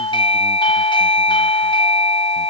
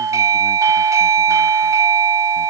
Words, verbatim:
Durante